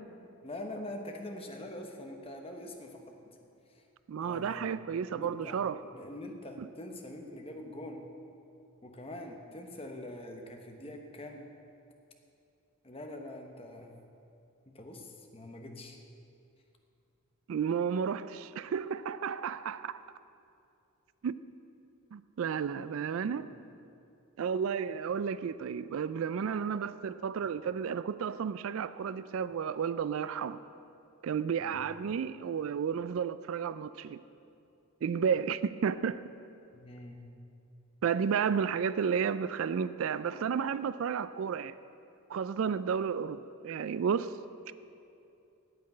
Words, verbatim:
لا لا لا، انت كده مش اهلاوي اصلا، انت اهلاوي اسم فقط. ما هو ده حاجة يعني كويسة ان برضو، انت شرف. ان انت تنسى مين اللي جاب الجون، وكمان تنسى اللي كان في الدقيقة كام. لا لا لا، انت انت بص ما ما جيتش. ما ما روحتش. لا لا بأمانة. اه والله اقول لك ايه، طيب بأمانة ان انا بس الفترة اللي فاتت انا كنت اصلا بشجع الكورة دي بسبب و- والدي الله يرحمه. كان بيقعدني و- ونفضل اتفرج على الماتش كده اجباري. مم. فدي بقى من الحاجات اللي هي بتخليني بتاع، بس انا بحب اتفرج على الكورة يعني، وخاصة الدوري الاوروبي يعني. بص